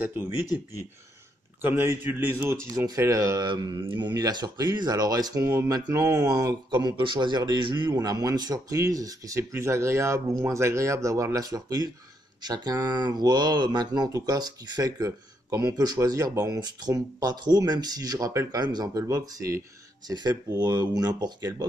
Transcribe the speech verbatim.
sept ou huit, et puis comme d'habitude les autres ils ont fait euh, ils m'ont mis la surprise. Alors est-ce qu'on maintenant hein, comme on peut choisir des jus, on a moins de surprises, est-ce que c'est plus agréable ou moins agréable d'avoir de la surprise? Chacun voit. Maintenant en tout cas, ce qui fait que comme on peut choisir, bah on se trompe pas trop, même si je rappelle quand même Samplebox c'est c'est fait pour euh, ou n'importe quel box.